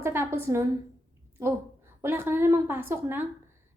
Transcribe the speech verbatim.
Pagkatapos nun, oh, wala ka na namang pasok na.